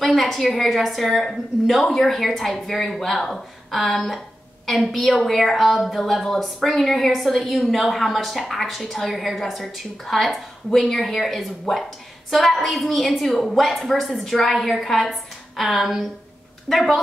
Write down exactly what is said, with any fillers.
Explain that to your hairdresser. Know your hair type very well. Um, and be aware of the level of spring in your hair so that you know how much to actually tell your hairdresser to cut when your hair is wet. So that leads me into wet versus dry haircuts. Um, they're both